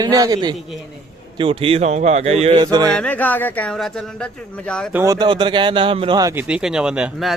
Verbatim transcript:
ਨਹੀਂ ਆ ਕਿਤੇ ਝੂਠੀ ਸੌਂ ਖਾ ਗਿਆ ਜੀ ਐਵੇਂ ਖਾ ਗਿਆ ਕੈਮਰਾ ਚੱਲਣ ਦਾ ਮਜ਼ਾਕ ਤੂੰ ਉਧਰ ਉਧਰ ਕਹਿੰਦਾ ਮੈਨੂੰ ਹਾਂ ਕੀਤੀ ਕਈਆਂ ਬੰਦਿਆਂ